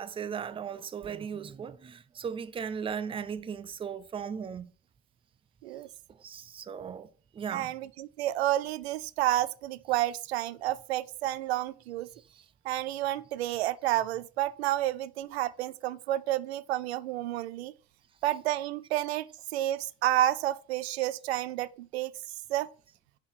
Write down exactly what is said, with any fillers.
classes are also very useful, so we can learn anything so from home. Yes. So yeah. And we can say early this task requires time, effects, and long queues, and even tra- travels. But now everything happens comfortably from your home only. But the internet saves hours of precious time that takes uh,